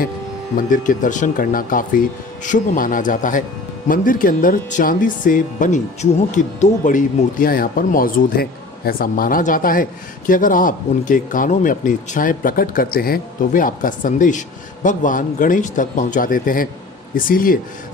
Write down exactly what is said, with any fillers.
मंदिर के दर्शन करना काफी शुभ माना जाता है। मंदिर के अंदर चांदी से बनी चूहों की दो बड़ी मूर्तियां यहाँ पर मौजूद हैं। ऐसा माना जाता है कि अगर आप उनके कानों में अपनी इच्छाएं प्रकट करते हैं तो वे आपका संदेश भगवान गणेश तक पहुंचा देते हैं। इसीलिए